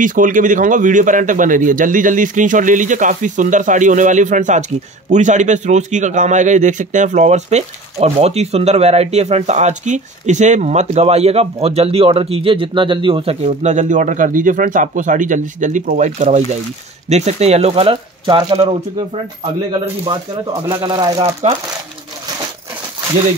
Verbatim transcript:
Piece खोल के भी दिखाऊंगा, वीडियो पर एंड तक बने रहिए। जल्दी जल्दी स्क्रीनशॉट ले लीजिए, काफी सुंदर साड़ी होने वाली है फ्रेंड्स आज की। पूरी साड़ी पे सरोस्की का काम आएगा, ये देख सकते हैं फ्लावर्स पे, और बहुत ही सुंदर वैरायटी है फ्रेंड्स आज की। इसे मत गवाइएगा, बहुत जल्दी ऑर्डर कीजिए, जितना जल्दी हो सके उतना जल्दी ऑर्डर कर दीजिए फ्रेंड्स, आपको साड़ी जल्दी से जल्दी प्रोवाइड करवाई जाएगी। देख सकते हैं येलो कलर, चार कलर हो चुके हैं फ्रेंड्स। अगले कलर की बात करें तो अगला कलर आएगा आपका, ये देखिए